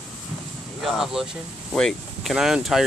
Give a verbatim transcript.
You don't uh, have lotion? Wait, can I untie